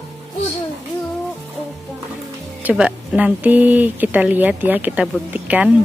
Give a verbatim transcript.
Coba nanti kita lihat ya, kita buktikan